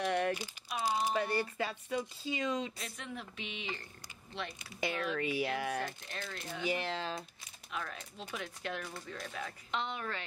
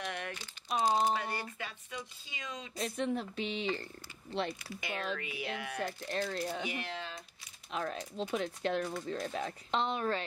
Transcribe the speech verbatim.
Aww. But it's that's so cute. It's in the bee, like, bug area. insect area. Yeah. Alright, we'll put it together and we'll be right back. Alright.